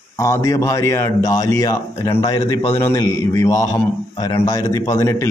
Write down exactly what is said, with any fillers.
ആദ്യ ഭാര്യ ഡാലിയ രണ്ടായിരത്തി പതിനൊന്നിൽ വിവാഹം. രണ്ടായിരത്തി പതിനെട്ടിൽ